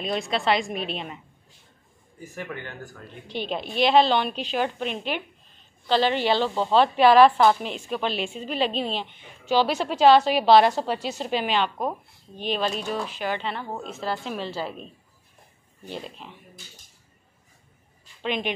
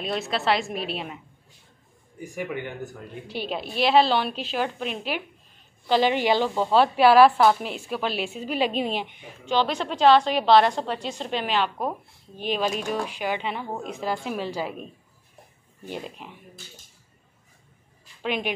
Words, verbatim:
और इसका size medium है, इससे बड़ी रहने दो। ठीक है, ये है लॉन की शर्ट प्रिंटेड, कलर येलो बहुत प्यारा, साथ में इसके ऊपर लेसेस भी लगी हुई हैं। चौबीस सौ पचास और ये बारह सौ पच्चीस रुपये में आपको ये वाली जो शर्ट है ना वो इस तरह से मिल जाएगी। ये देखें प्रिंटेड